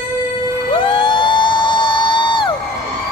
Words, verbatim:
(no speech)